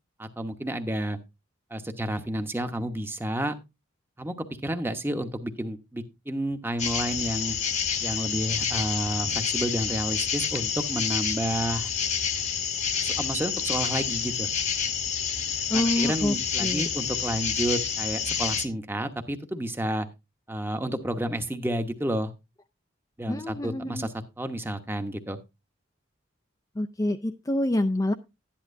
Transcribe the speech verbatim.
Atau mungkin ada, eee, secara finansial kamu bisa, kamu kepikiran nggak sih untuk bikin bikin timeline yang yang lebih, eee, fleksibel dan realistis untuk menambah se eee, maksudnya untuk sekolah lagi gitu? Pernah Oh, kepikiran lagi oke. untuk lanjut kayak sekolah singkat, tapi itu tuh bisa, eee, untuk program S tiga gitu loh, dalam Mmm, satu mhm masa mhm. satu tahun misalkan gitu. Oke, itu yang malang